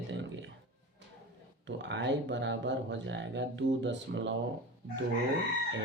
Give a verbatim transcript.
देंगे तो आई बराबर हो जाएगा दो दशमलव दो